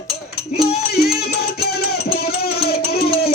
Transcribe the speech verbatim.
(no speech)